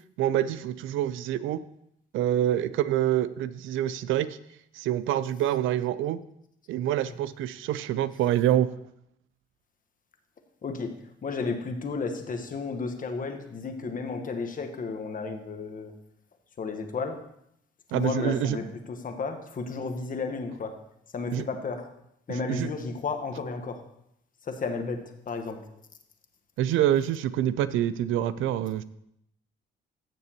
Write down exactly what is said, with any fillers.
Moi, on m'a dit qu'il faut toujours viser haut. Euh, et comme euh, le disait aussi Drake, c'est on part du bas, on arrive en haut. Et moi, là, je pense que je suis sur le chemin pour arriver en haut. Ok, moi j'avais plutôt la citation d'Oscar Wilde qui disait que même en cas d'échec, euh, on arrive euh, sur les étoiles. Ce qui ah moi, bah je, je, plutôt sympa, qu'il faut toujours viser la lune, quoi. Ça me fait je, pas peur. Même je, à l'usure, j'y crois encore et encore. Ça, c'est Amel Bent, par exemple. Je, je, je connais pas tes, tes deux rappeurs. Euh,